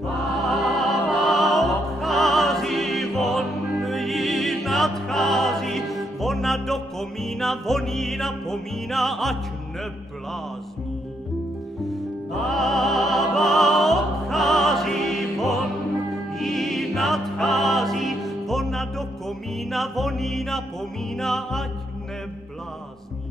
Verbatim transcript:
Ona do komína voní napomíná, ať neblázní. Bába obchází, von jí nadchází, ona do komína voní napomíná, ať neblázní.